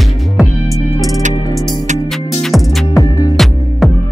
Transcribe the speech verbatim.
(no speech)